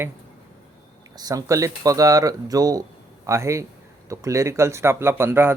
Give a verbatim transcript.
संकलित पगार जो आहे तो क्लेरिकल स्टाफला पंधरा